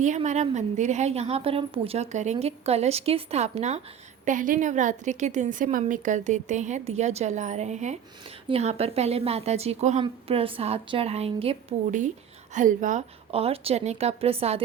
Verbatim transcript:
ये हमारा मंदिर है, यहाँ पर हम पूजा करेंगे। कलश की स्थापना पहले नवरात्रि के दिन से मम्मी कर देते हैं, दिया जला रहे हैं। यहाँ पर पहले माता जी को हम प्रसाद चढ़ाएंगे, पूड़ी, हलवा और चने का प्रसाद।